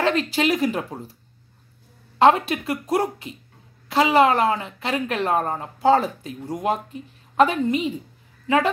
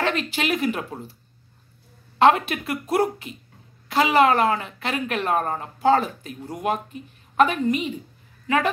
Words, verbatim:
பரவி செல்லுகின்ற பொழுது அவற்றிற்கு குறுக்கி கல்லாலான கருங்கல்லாலான பாலத்தை உருவாக்கி அதன் மீது நட